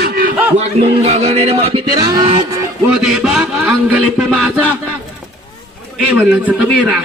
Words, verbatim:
Huwag mong gaganin ng mga pitirag. O diba, ang galing pumasa. Ewan lang sa tumira.